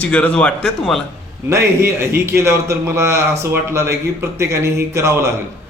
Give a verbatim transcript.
गरज वाटते तुम्हाला? नाही, ही ही केल्यावर तर मला असं वाटलं की प्रत्येकाने ही करावं लागेल.